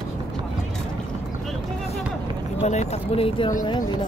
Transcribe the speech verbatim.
Iba na yung takbo ni Itirang ngayon, di na